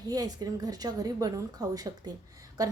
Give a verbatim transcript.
ही ice cream घरच्या घरी बनवून खाऊ शकतील. कारण